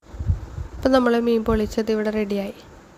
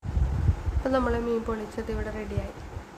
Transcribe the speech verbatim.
അപ്പോൾ നമ്മൾ മീൻ പൊള്ളിച്ചത് ഇവിടെ റെഡിയായി.